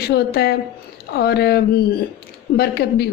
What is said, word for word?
होता है और बरकत भी